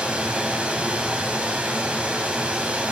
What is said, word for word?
(no speech)